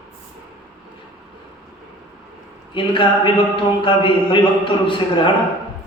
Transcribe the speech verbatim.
इनका विभक्तों का भी अविभक्त रूप से ग्रहण